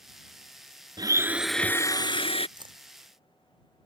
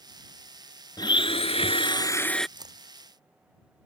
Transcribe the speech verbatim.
(no speech)